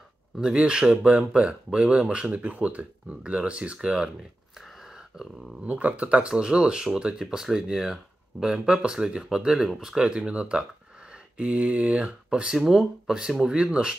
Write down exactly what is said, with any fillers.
новейшая БМП, боевые машины пехоты для российской армии. Ну, как-то так сложилось, что вот эти последние БМП, последних моделей выпускают именно так. И по всему, по всему видно, что